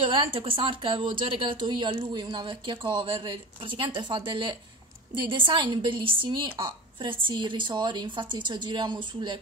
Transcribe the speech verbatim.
Veramente questa marca l'avevo già regalato io a lui, una vecchia cover, praticamente fa delle, dei design bellissimi a prezzi irrisori, infatti ci aggiriamo sulle